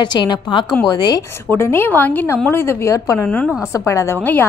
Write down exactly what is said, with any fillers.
செயினை பார்க்கும்போதே உடனே வாங்கி நம்மளும் இதை வியர் பண்ணணும்னு ஆசைப்படாதவங்க